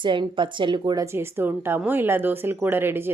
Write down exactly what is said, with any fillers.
And పచ్చళ్ళు కూడా చేస్తూ ఉంటాము. ఇలా దోశలు కూడా రెడీ